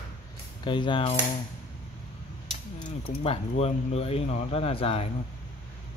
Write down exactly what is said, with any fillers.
Cây dao cũng bản vuông, lưỡi nó rất là dài luôn.